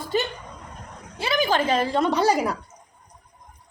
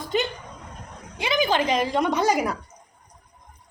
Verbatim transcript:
এরমই করে, আমার ভালো লাগে না।